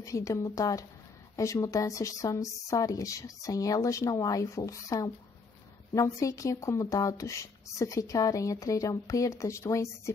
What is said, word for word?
vida mudar. As mudanças são necessárias, sem elas não há evolução. Não fiquem acomodados. Se ficarem, atrairão perdas, doenças e